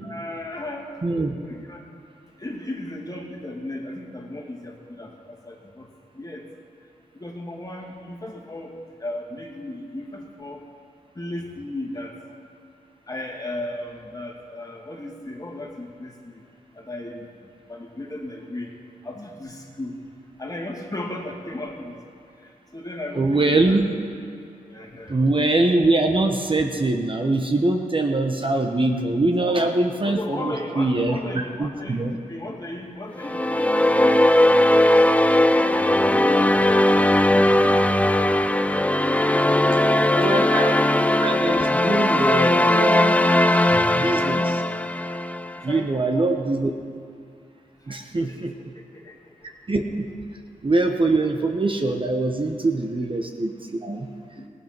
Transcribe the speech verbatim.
Hmm. If, if it's a job with the net, I think that's more easier for me than outside. But yet, because number one, you first of all uh, make me, you first of all place me that I um that uh, what do you say? What that you place me that I manipulated my way out of this school, and I want to know what that came out with. So then I went to Well, well, we are not certain now. If you don't tell us how we go, we know we have been friends so for what were almost you, two what, what years. were you, what were you doing? What were you, what were you I was doing uh, business. You know, I love business. Well, for your information, I was into the real estate line.